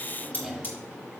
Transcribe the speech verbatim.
(no speech)